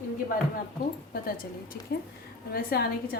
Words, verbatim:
इनके बारे में आपको पता चले, ठीक है। वैसे आने के